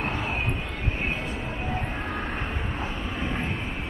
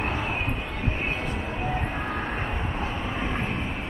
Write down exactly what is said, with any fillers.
(no speech)